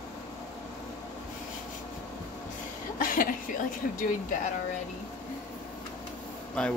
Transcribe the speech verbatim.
I feel like I'm doing bad already.